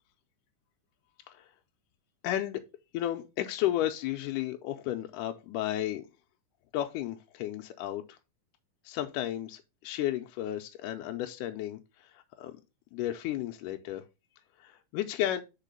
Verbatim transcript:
And you know, extroverts usually open up by talking things out, sometimes sharing first and understanding um, their feelings later, which can